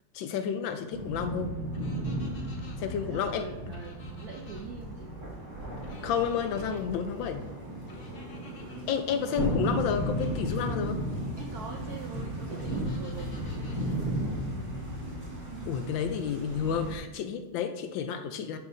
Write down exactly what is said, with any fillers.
Chị xem phim lúc nào chị thích khủng long hơn? Xem phim khủng long em không em ơi, nó ra mùng bốn tháng bảy. Em em có xem khủng long bao giờ? Công viên Kỷ Jura bao giờ? Em có xem rồi. Ủa cái đấy thì bình thường. Chị đấy, chị thể loại của chị là